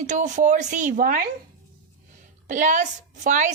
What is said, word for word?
into four c one plus five